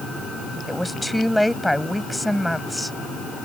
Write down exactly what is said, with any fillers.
It was too late by weeks and months.